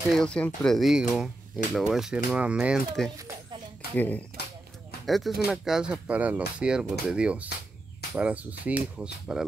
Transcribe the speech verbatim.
Que yo siempre digo, y lo voy a decir nuevamente, que esta es una casa para los siervos de Dios, para sus hijos, para